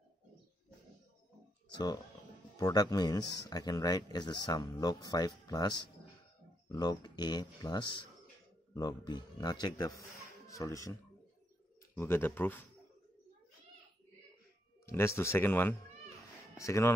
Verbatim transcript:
So product means I can write as the sum log five plus log A plus log B. Now check the solution. We get the proof. Let's do second one. Second one